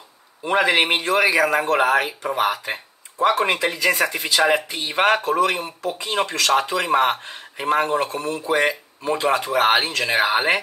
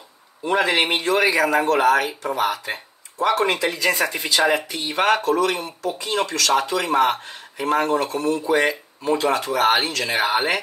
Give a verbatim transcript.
una delle migliori grandangolari provate. Qua con intelligenza artificiale attiva, colori un pochino più saturi ma rimangono comunque molto naturali in generale,